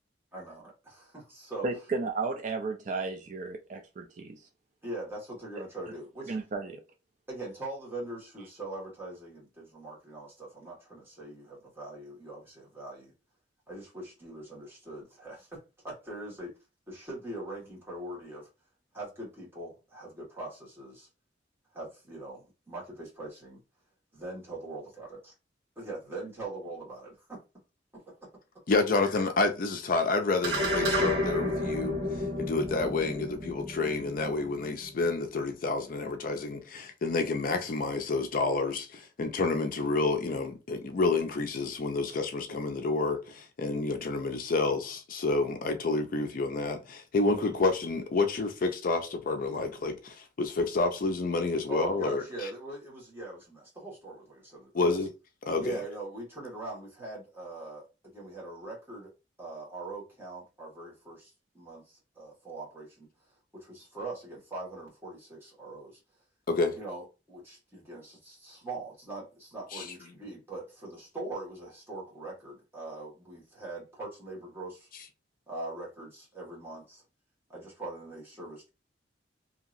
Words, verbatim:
I know it. So it's going to out advertise your expertise. Yeah, that's what they're going to try to do. Which, they're going to try to do. Again, to all the vendors who sell advertising and digital marketing and all that stuff, I'm not trying to say you have a value. You obviously have value. I just wish dealers understood that like there is a there should be a ranking priority of have good people, have good processes, have you know market-based pricing, then tell the world about it. Yeah, then tell the world about it. Yeah, Jonathan, I, this is Todd. I'd rather they start there with you and do it that way and get the people trained, and that way when they spend the thirty thousand dollars in advertising, then they can maximize those dollars and turn them into real, you know, real increases when those customers come in the door and, you know, turn them into sales. So I totally agree with you on that. Hey, one quick question. What's your fixed ops department like? Like, was fixed ops losing money as well? Oh, gosh, yeah, it was, it was, yeah, it was a mess. The whole store was, like I said. Was it? Okay. Yeah, no, we turned it around. We've had, uh, again, we had a record uh, R O count our very first month uh, full operation, which was for us, again, five hundred forty-six R Os. Okay. You know, which, again, it's, it's small. It's not It's not where it needs to be. But for the store, it was a historical record. Uh, we've had parts and labor gross uh, records every month. I just brought in a service